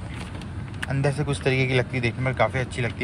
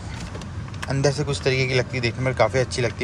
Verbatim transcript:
अंदर से कुछ तरीके की लगती है, देखने में काफ़ी अच्छी लगती है।